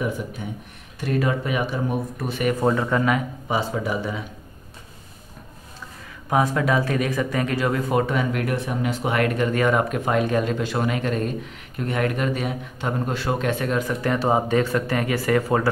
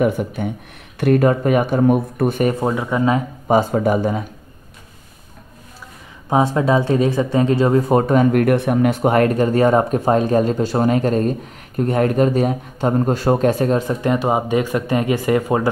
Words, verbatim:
कर सकते हैं। थ्री डॉट पे जाकर मूव टू सेव फोल्डर करना है, पासवर्ड डाल देना है। पासवर्ड डालते ही देख सकते हैं कि जो भी फ़ोटो एंड वीडियो से हमने इसको हाइड कर दिया और आपके फाइल गैलरी पे शो नहीं करेगी क्योंकि हाइड कर दिया है। तो आप इनको शो कैसे कर सकते हैं, तो आप देख सकते हैं कि सेव फोल्डर